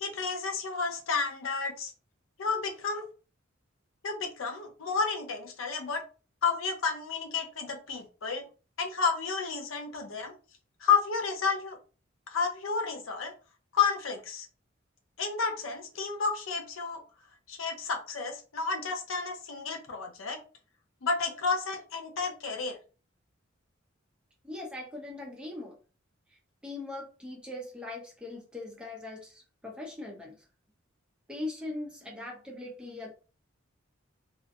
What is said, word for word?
It raises your standards. You become you become more intentional about how you communicate with the people and how you listen to them, how you resolve you, how you resolve conflicts. In that sense, teamwork shapes you shapes success not just on a single project but across an entire career. Yes, I couldn't agree more. Teamwork teaches life skills disguised as professional ones. Patience, adaptability,